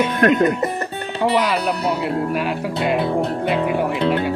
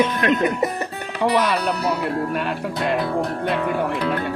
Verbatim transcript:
เพราะว่าเรามองอย่าลืมนะตั้งแต่วงแรกที่เราเห็นแล้ว